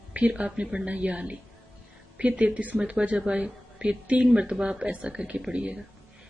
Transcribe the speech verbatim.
फिर आपने पढ़ना या अली, फिर तैतीस मरतबा जब आए फिर तीन मरतबा आप ऐसा करके पढ़िएगा।